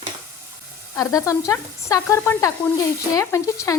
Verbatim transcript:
अर्धा चमचा साखर पण टाकून घ्यायची आहे, म्हणजे छान